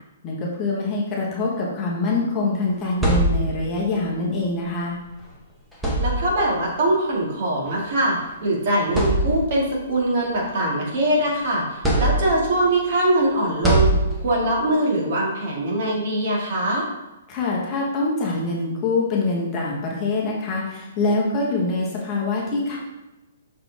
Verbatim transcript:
นั่นก็เพื่อไม่ให้กระทบกับความมั่นคงทางการเงินในระยะยาวนั่นเองนะคะแล้วถ้าแบบว่าต้องผ่อนของอะค่ะหรือจ่ายเงินกู้เป็นสกุลเงินแบบต่างประเทศอะค่ะแล้วเจอช่วงที่ค่าเงินอ่อนลงควรรับมือหรือวางแผนยังไงดีอะคะค่ะถ้าต้องจ่ายเงินกู้เป็นเงินต่างประเทศนะคะแล้วก็อยู่ในสภาวะที่